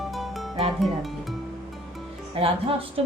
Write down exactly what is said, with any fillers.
Radhe Radhe. Radha Ashtami